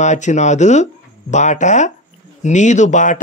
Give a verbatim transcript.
మార్చినాదు బాట నీదు బాట